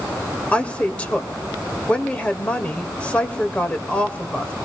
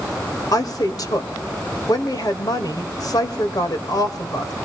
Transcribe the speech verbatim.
I say took. When we had money, Cypher got it off of us.